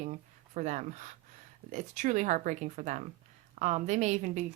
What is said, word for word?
for them. It's truly heartbreaking for them. Um, they may even be